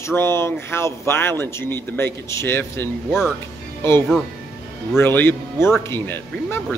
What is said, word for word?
strong, how violent you need to make it shift and work over really working it. Remember